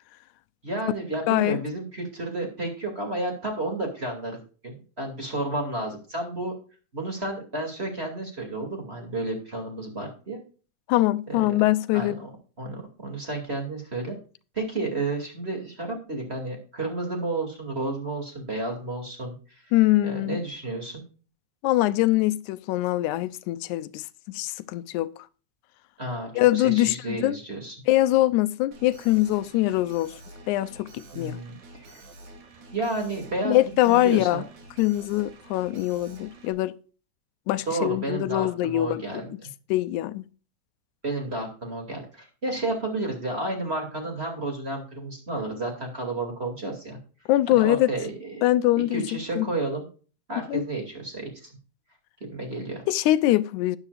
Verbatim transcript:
Yani ya bilmiyorum, Gayet. bizim kültürde pek yok ama yani tabii onu da planlarız bir gün. Ben bir sormam lazım. Sen bu bunu sen ben söyle kendin söyle, olur mu? Hani böyle bir planımız var diye. Tamam, Ee, tamam, ben aynen söylerim. o- onu onu sen kendin söyle. Peki e, şimdi şarap dedik, hani kırmızı mı olsun, roz mu olsun, beyaz mı olsun? Ee, Hmm. ne düşünüyorsun? Valla canın ne istiyorsa onu al ya. Hepsini içeriz biz. Hiç sıkıntı yok. Aa, Ya çok da dur seçici düşündüm. değiliz diyorsun. Beyaz olmasın. Ya kırmızı olsun ya roz olsun. Beyaz çok gitmiyor. Hmm. Yani beyaz Et de gitmiyor var diyorsan ya. Kırmızı falan iyi olabilir. Ya da başka doğru, şeylerin yanında benim de roz da iyi aklıma o olabilir. geldi. İkisi de iyi yani. Benim de aklıma o geldi. Ya şey yapabiliriz ya, aynı markanın hem rozunu hem kırmızısını alırız. Zaten kalabalık olacağız ya. O Hani da ortaya evet. Ben de onu iki üç şişe diyecektim. koyalım. Hı Herkes hı. ne içiyorsa içsin gibime geliyor. Bir şey de yapabiliriz.